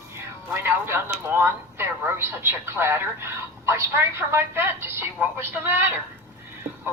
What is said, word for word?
When out on the lawn there rose such a clatter, I sprang from my bed to see what was the matter.